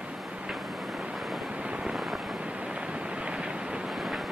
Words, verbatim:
(no speech)